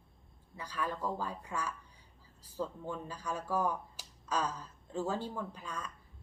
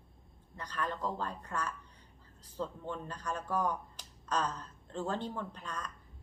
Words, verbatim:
นะคะแล้วก็ไหว้พระสวดมนต์นะคะแล้วก็หรือว่านิมนต์พระ